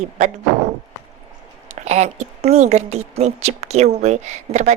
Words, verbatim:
बदबू एंड इतनी गर्दी, इतने चिपके हुए दरवाजे